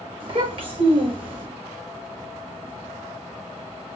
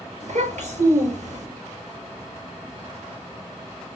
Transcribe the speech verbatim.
Puppy